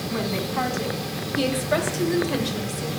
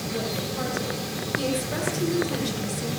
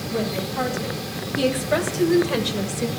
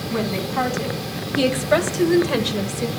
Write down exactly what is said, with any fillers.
When they parted, he expressed his intention of soon